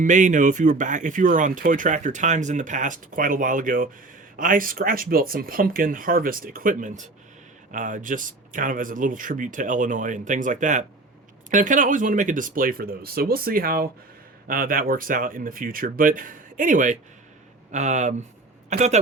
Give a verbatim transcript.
You may know if you were back, if you were on Toy Tractor Times in the past, quite a while ago, I scratch built some pumpkin harvest equipment, uh, just kind of as a little tribute to Illinois and things like that. And I've kind of always wanted to make a display for those, so we'll see how uh, that works out in the future. But anyway, um, I thought that